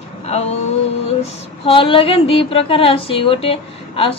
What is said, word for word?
आ फल के दी प्रकार आसी गोटे आ